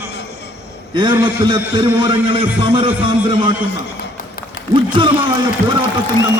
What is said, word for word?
കേരളത്തിലെ തെരുവോരങ്ങളെ സമരസാന്ദ്രമാക്കുന്ന ഉജ്ജ്വലമായ പോരാട്ടത്തിന്റെ